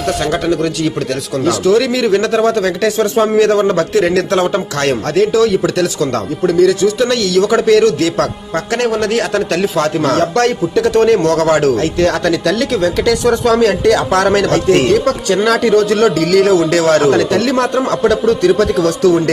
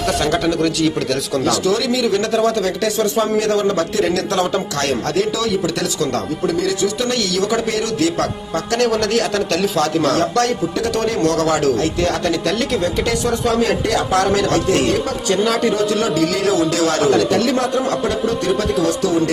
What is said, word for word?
సంఘటన గురించి ఇప్పుడు తెలుసుకుందాం. స్టోరీ మీరు విన్న తర్వాత వెంకటేశ్వర స్వామి మీద ఉన్న భక్తి రెండింతలవటం ఖాయం. అదేంటో ఇప్పుడు తెలుసుకుందాం. ఇప్పుడు మీరు చూస్తున్న ఈ యువకుడి పేరు దీపక్. పక్కనే ఉన్నది అతని తల్లి ఫాతిమా. అబ్బాయి పుట్టుకతోనే మోగవాడు. అయితే అతని తల్లికి వెంకటేశ్వర స్వామి అంటే అపారమైన భక్తి. దీపక్ చిన్ననాటి రోజుల్లో ఢిల్లీలో ఉండేవారు. అతని తల్లి మాత్రం అప్పుడప్పుడు తిరుపతికి వస్తూ ఉండే.